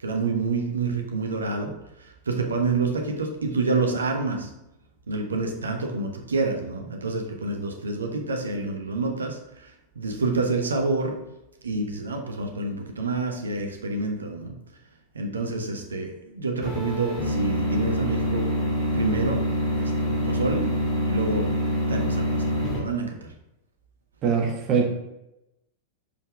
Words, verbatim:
queda muy, muy, muy rico, muy dorado. Entonces te ponen los taquitos y tú ya los armas. No le pones tanto como tú quieras, ¿no? Entonces le pones dos, tres gotitas y ahí lo, lo notas, disfrutas del sabor y dices, no, pues vamos a poner un poquito más y ahí experimento, ¿no? Entonces, este, yo te recomiendo, si vienes a México, primero este, pozole, luego damos a más, nos van a encantar. Perfecto.